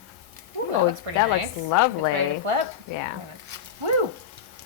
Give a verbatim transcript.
Ooh, that looks pretty that nice. Looks lovely. Flip. Yeah. Woo!